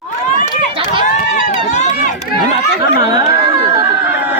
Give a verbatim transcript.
Tama.